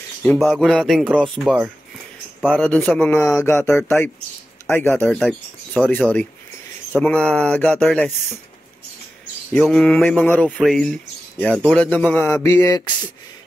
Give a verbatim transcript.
Yung bago nating crossbar. Para dun sa mga gutter type. Ay, gutter type. Sorry, sorry. Sa mga gutterless. Yung may mga roof rail. Yan, tulad ng mga B X,